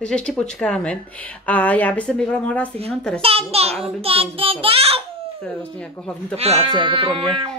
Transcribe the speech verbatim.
Takže ještě počkáme. A já bych se bývala mohla dát stejně jenom Teresku. A Anna by mi zůstala. To je vlastně jako hlavní ta práce jako pro mě.